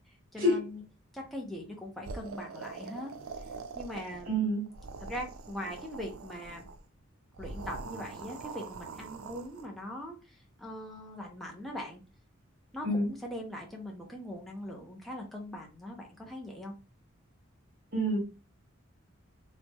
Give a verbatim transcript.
cho nên chắc cái gì nó cũng phải cân bằng lại hết. Nhưng mà Ừm. thật ra ngoài cái việc mà luyện tập như vậy á, cái việc mà mình ăn uống mà nó ờ, lành mạnh đó bạn, nó cũng Ừm. sẽ đem lại cho mình một cái nguồn năng lượng khá là cân bằng đó, bạn có thấy vậy không? Ừm.